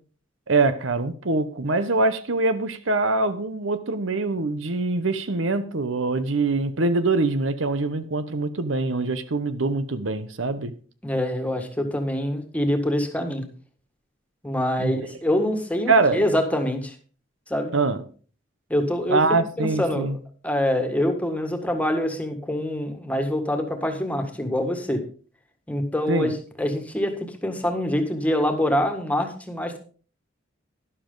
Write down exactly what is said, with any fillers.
É, cara, um pouco, mas eu acho que eu ia buscar algum outro meio de investimento ou de empreendedorismo, né? Que é onde eu me encontro muito bem, onde eu acho que eu me dou muito bem, sabe? É, eu acho que eu também iria por esse caminho. Mas eu não sei o que Cara, exatamente, sabe? ah, Eu tô, eu ah, fico sim, pensando, sim. é, eu pelo menos eu trabalho assim com mais voltado para a parte de marketing, igual você. Então a, Sim. a gente ia ter que pensar num jeito de elaborar um marketing mais